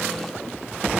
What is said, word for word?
(no speech)